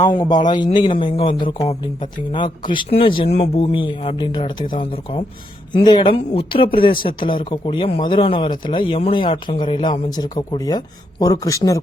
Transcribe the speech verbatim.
அவங்க பாலா. இன்னைக்கு நம்ம எங்க வந்திருக்கோம் அப்படின்னு பாத்தீங்கன்னா கிருஷ்ண ஜென்மபூமி அப்படின்ற இடத்துக்கு தான் வந்திருக்கோம். இந்த இடம் உத்தரப்பிரதேசத்துல இருக்கக்கூடிய மதுரா நகரத்துல யமுனை ஆற்றங்கரையில அமைஞ்சிருக்கக்கூடிய ஒரு கிருஷ்ணர்